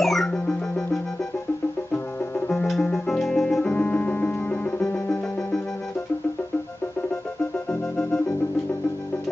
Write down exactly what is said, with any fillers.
(no speech)